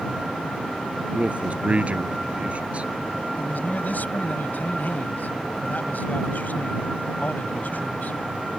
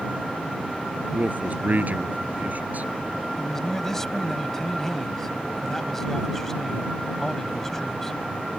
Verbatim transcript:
Wolf was breeding pigeons. It was near this spring that Lieutenant Haynes, and that was the officer's name, halted those troops.